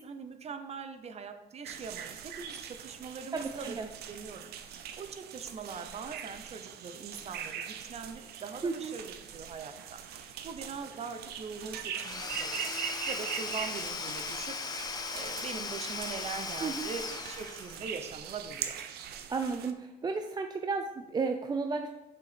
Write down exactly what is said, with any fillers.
hani mükemmel bir hayatta yaşayamayız. Hepimiz Tabii çatışmalarımızla ki da de. güçleniyoruz. O çatışmalar bazen çocukları, insanları güçlendirip daha Hı da hı. başarılı kılıyor hayatta. Bu biraz da artık yolunu seçimine kalıyor. Ya da kurban bilinçine düşüp e, benim başıma neler Hı geldi hı. şeklinde yaşanılabiliyor. Anladım. Böyle sanki biraz, eee, konular